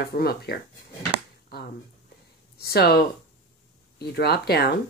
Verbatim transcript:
room up here. Um, so you drop down,